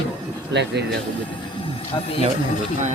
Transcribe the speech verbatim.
લાગી રાખું બધું આપી